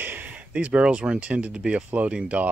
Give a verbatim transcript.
These barrels were intended to be a floating dock.